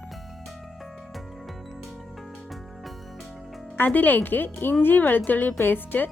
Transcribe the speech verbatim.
അതിലേക്ക് ഇഞ്ചി വെളുത്തുള്ളി പേസ്റ്റ്